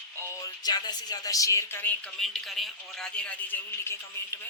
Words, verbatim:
और ज़्यादा से ज़्यादा शेयर करें, कमेंट करें और राधे राधे ज़रूर लिखें कमेंट में।